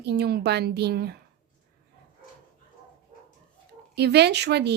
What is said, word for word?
inyong bonding. Eventually,